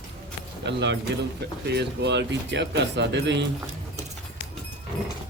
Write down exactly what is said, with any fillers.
ਲਾਗੇ ਤੋਂ face quality check ਕਰ ਸਕਦੇ ਤੁਸੀਂ।